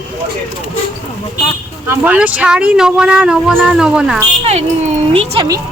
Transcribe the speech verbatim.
বললো শাড়ি নেবো না নেবো না নেবো না নিচ্ছে আমি